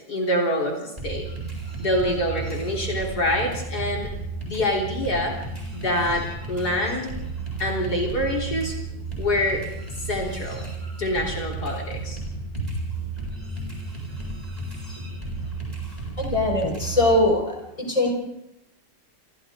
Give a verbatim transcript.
in the role of the state, the legal recognition of rights, and the idea that land and labor issues were central to national politics. I get it. So it changed